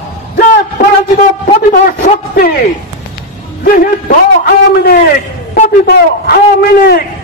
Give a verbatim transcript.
যে পরাজিত পতিত শক্তি, গৃহীত আওয়ামী লীগ, পতিত আওয়ামী লীগ